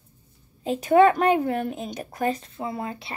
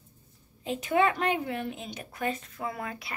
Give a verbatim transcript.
I tore up my room in the quest for more cats.